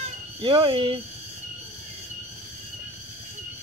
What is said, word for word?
Yoi.